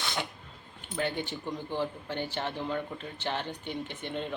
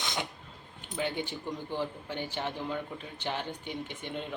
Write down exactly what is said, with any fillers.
ಬೆಳಗ್ಗೆ ಚಿಕ್ಕು ಮಿಕ್ಕು ಅವ್ರ ಪಪ್ಪನೇ ಚಹಾದು ಮಾಡಿಕೊಟ್ರು. ಚಹಾ ರಸ್ತೆ ಇನ್ ಕೇಸ್ ಏನಾದ್ರು